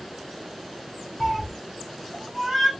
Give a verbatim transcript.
(no speech)